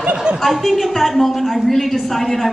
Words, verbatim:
I think at that moment I really decided I